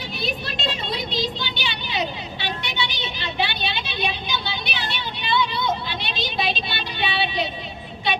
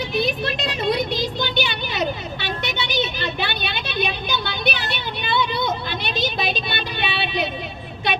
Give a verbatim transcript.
తీసుకుంటే నన్ను ఊరికి తీసుకోండి అన్నారు. అంతేగాని దాని వెనక ఎంత మంది అని ఉన్నారు అనేది బయటికి మాత్రం రావట్లేదు.